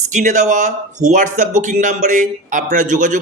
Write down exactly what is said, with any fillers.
স্ক্রিনে দেওয়া WhatsApp booking নাম্বারে আপনারা যোগাযোগ